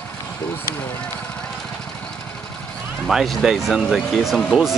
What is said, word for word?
doze anos. Mais de dez anos aqui, são doze